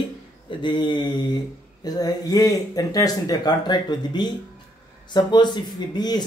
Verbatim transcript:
the uh, A enters into a contract with B. Suppose if B is